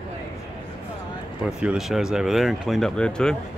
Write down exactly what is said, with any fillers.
Bought a few of the shows over there and cleaned up there too.